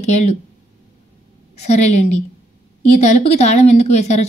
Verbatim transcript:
కేళ్ళు. సరేలేండి, ఈ తలుపుకి తాళం ఎందుకు వేశారో